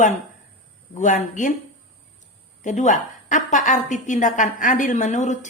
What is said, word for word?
Guan Gin. Kedua, apa arti tindakan adil menurut